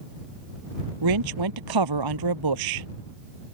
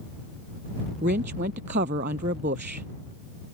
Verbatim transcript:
Wrench went to cover under a bush.